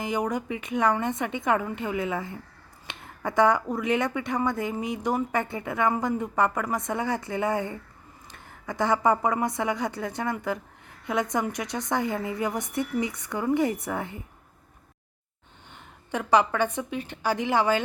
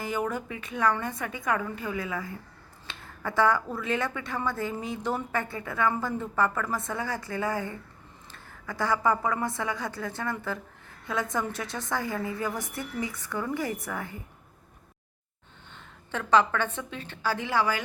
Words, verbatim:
एवढं पीठ लावण्यासाठी काढून ठेवलेलं आहे। आता उरलेल्या पिठामध्ये मी दोन पॅकेट रामबंधू पापड मसाला घातलेला आहे। आता हा पापड मसाला घातल्याच्या नंतर ह्याला चमच्याच्या साहाय्याने व्यवस्थित मिक्स करून घ्यायचं आहे। तर पापडाचं पीठ आधी लावायला